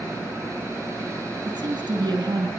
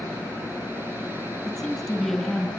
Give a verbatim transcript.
It's easy to hear that.